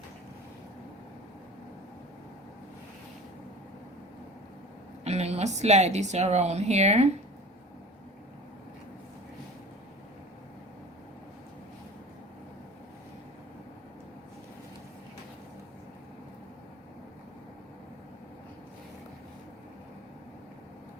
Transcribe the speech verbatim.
And then I'm going to slide this around here.